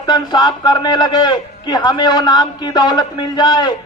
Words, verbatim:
साफ करने लगे कि हमें वो नाम की दौलत मिल जाए,